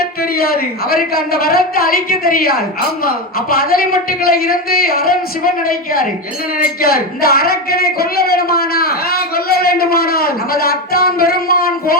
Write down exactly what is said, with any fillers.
தெரியாது, அவருக்கு அந்த வரத்தை அழிக்க தெரியாது. ஆமா, அப்ப அதலை மட்டுக்களை இருந்து அரண் சிவன் நினைக்காரு. என்ன நினைக்காரு? இந்த அரக்கனை கொல்ல வேண்டுமானா கொல்ல வேண்டுமானால் நமது அத்தான் பெருமான்